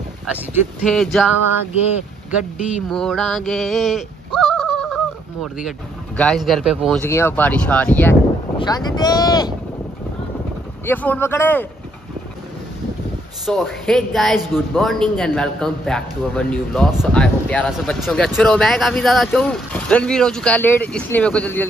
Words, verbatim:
असी जिथे जावांगे गड्डी मोड़ांगे। मोड़ दी गड्डी। गाइस घर पे पहुंच गए और बारिश आ रही है। शांति ये फोन पकड़े। सो hey guys good morning and welcome back to our new vlog. So I hope प्यारा सब बच्चों के अच्छे रहो। मैं काफी ज्यादा अच्छा हूँ। रणवीर हो चुका है लेट, इसलिए मेरे को जल्दी जल्दी